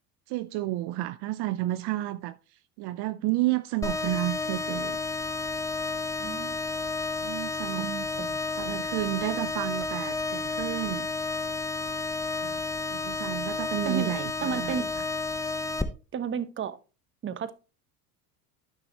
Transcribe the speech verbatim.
เจจูค่ะถ้าสายธรรมชาติแบบอยากได้แบบเงียบสงบนะคะเจจูอืมเงียบสงบตอนกลางคืนได้แต่ฟังแต่เสียงคลื่นค่ะส่วนผู้ชายมันก็จะเป็นแต่เห็นเมืองใหญ่แต่มันเป็นขึ้นมาหน่อยค่ะแต่มันเป็นเกาะหรือเขา